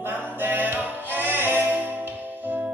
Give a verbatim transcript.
맘대로 해.